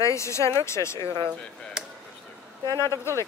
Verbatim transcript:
Deze zijn ook zes euro. Ja, nou dat bedoel ik.